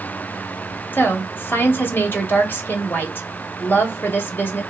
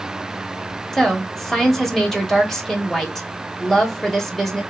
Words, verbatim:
So, science has made your dark skin white. Love for this business